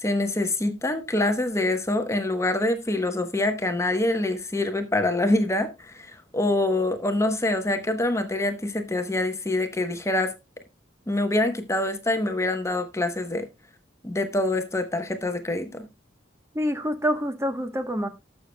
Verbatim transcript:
Se necesitan clases de eso en lugar de filosofía que a nadie le sirve para la vida. O, o no sé, o sea, ¿qué otra materia a ti se te hacía así de que dijeras, me hubieran quitado esta y me hubieran dado clases de, de todo esto de tarjetas de crédito? Sí, justo, justo, justo como